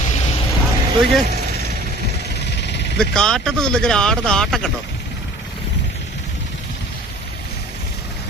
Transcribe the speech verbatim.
നോക്കിയേ, ഇത് കാറ്റത്ത് നിന്നിങ്ങനെ ആടുന്ന ആട്ടം കണ്ടോ?